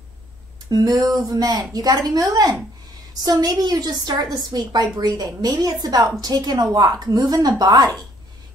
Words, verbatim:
Movement. You got to be moving. So maybe you just start this week by breathing. Maybe it's about taking a walk, moving the body.